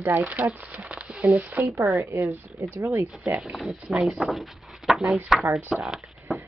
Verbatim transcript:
die cuts, and this paper is, it's really thick. It's nice, nice cardstock.